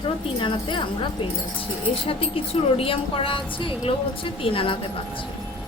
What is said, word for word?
তিন আনাতে আমরা পেয়ে যাচ্ছি। এর সাথে কিছু রোডিয়াম করা আছে, এগুলো হচ্ছে তিন আনাতে পাচ্ছি।